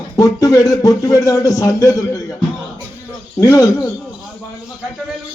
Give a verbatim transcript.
పొట్టు పెడితే పొట్టు పెడదామంటే సందే దొరకదు, ఇక నిలవదు.